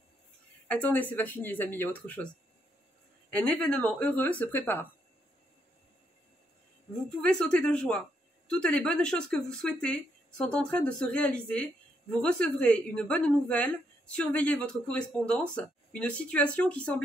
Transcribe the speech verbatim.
Attendez, c'est pas fini les amis, il y a autre chose. Un événement heureux se prépare. Vous pouvez sauter de joie. Toutes les bonnes choses que vous souhaitez sont en train de se réaliser. Vous recevrez une bonne nouvelle. Surveillez votre correspondance. Une situation qui semble